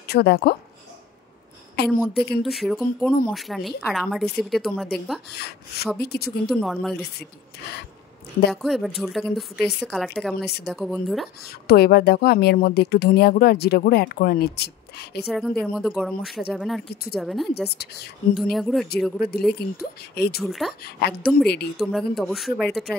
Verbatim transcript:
তো দেখো এর মধ্যে কিন্তু সেরকম কোনো মশলা নেই, আর আমার রেসিপিটা তোমরা দেখবা সবই কিছু কিন্তু নর্মাল রেসিপি। দেখো এবার ঝোলটা কিন্তু ফুটে এসছে, কালারটা কেমন এসছে দেখো বন্ধুরা। তো এবার দেখো আমি এর মধ্যে একটু ধনিয়া গুঁড়ো আর জিরে গুঁড়ো অ্যাড করে নিচ্ছি। এছাড়া কিন্তু এর মধ্যে গরম মশলা যাবে না, আর কিচ্ছু যাবে না, জাস্ট ধনিয়া গুঁড়ো আর জিরে গুঁড়ো দিলেই কিন্তু এই ঝোলটা একদম রেডি। তোমরা কিন্তু অবশ্যই বাড়িতে ট্রাই